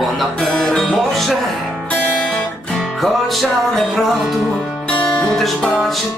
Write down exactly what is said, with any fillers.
Вона переможе, хоча неправду будеш бачити.